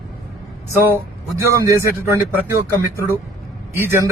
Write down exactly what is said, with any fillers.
so ఉద్యోగం చేసేటటువంటి ప్రతి ఒక్క మిత్రుడు ఈ జనరేషన్